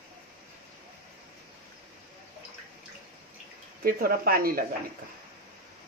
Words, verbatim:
फिर थोड़ा पानी लगाने का।